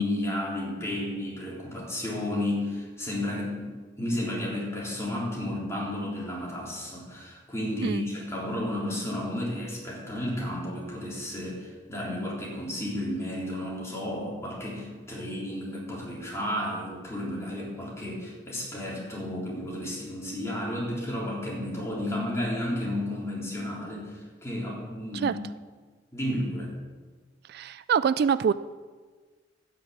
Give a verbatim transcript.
impegni, preoccupazioni, sembra che mi sembra di aver perso un attimo il bandolo della matassa. Quindi Mh. cercavo proprio una persona come te, esperta nel campo, che potesse darmi qualche consiglio in merito, non lo so, qualche training che potrei fare, oppure magari a qualche esperto che mi potresti consigliare, o addirittura qualche metodica, magari anche non convenzionale, che Certo. mm, dimmi pure. No, continua pu